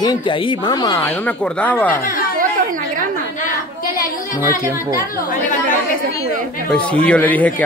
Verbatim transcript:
Gente ahí, mamá, no me acordaba. Fotos en la grama. Que le ayuden no hay a tiempo. A levantar el peso. Pues sí, yo le dije que